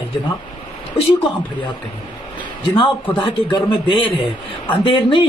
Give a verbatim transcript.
जनाब, उसी को हम फरियाद करेंगे। जनाब खुदा के घर में देर है, अंधेर नहीं।